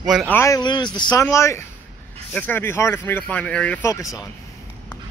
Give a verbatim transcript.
When I lose the sunlight, it's going to be harder for me to find an area to focus on.